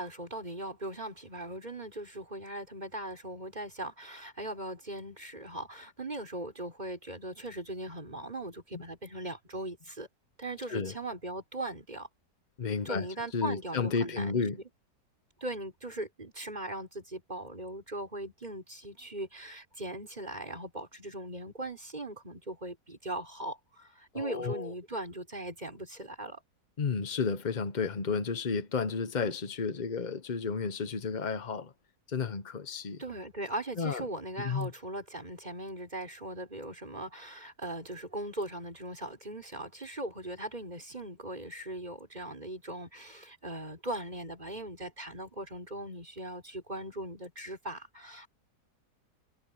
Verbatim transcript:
的时候到底要，比如像琵琶，有时候真的就是会压力特别大的时候，我会在想，哎，要不要坚持哈？那那个时候我就会觉得，确实最近很忙，那我就可以把它变成两周一次，但是就是是。千万不要断掉，明白，就你一旦就是断掉降低就很频率。难去对，你就是起码让自己保留着会定期去捡起来，然后保持这种连贯性，可能就会比较好。因为有时候你一哦。断就再也捡不起来了。嗯，是的，非常对。很多人就是一断就是再也失去了这个就是永远失去这个爱好了，真的很可惜。对对，而且那其实我那个爱好，嗯哼。除了咱们前面一直在说的，比如什么，呃，就是工作上的这种小惊喜啊，其实我会觉得它对你的性格也是有这样的一种，呃，锻炼的吧。因为你在弹的过程中，你需要去关注你的指法。